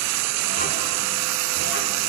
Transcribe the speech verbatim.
(no speech)